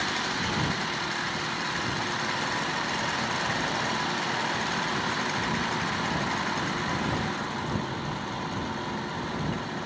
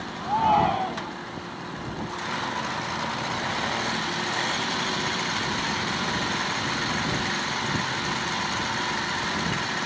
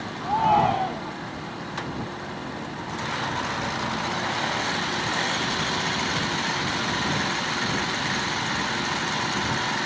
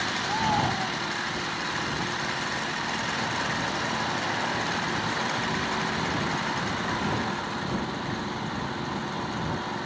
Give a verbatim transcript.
(no speech)